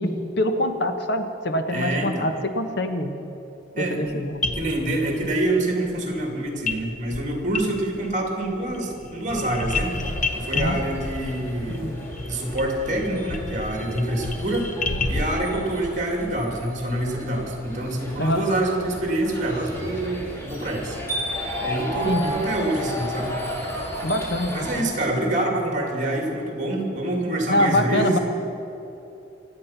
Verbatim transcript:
E pelo contato, sabe? Você vai tendo mais É, contato, então. você consegue perceber É, esse. que nem, de- é que daí eu não sei como funciona na medicina, né? Mas no meu curso eu tive contato com duas, com duas áreas, né? Que foi a área de, de suporte técnico, né? Que é a área de infraestrutura, e a área que eu estou hoje, que é a área de dados, né? Sou analista de dados. Então, assim, foram as duas Aham. áreas que eu tenho experiência, eu levo as duas e vou para essa. E aí eu tô, tô Entendi. até hoje, assim, sabe? Bacana. Mas é isso, cara. Obrigado por compartilhar aí, foi muito bom. Vamos conversar Não, mais bacana. vezes.